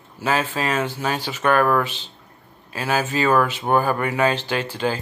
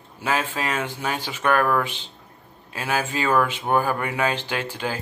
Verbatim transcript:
night fans, night subscribers, and night viewers will have a nice day today.